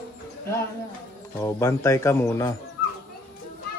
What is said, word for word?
Oh, bantay ka muna.